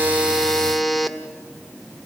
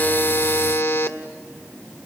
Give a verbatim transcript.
(no speech)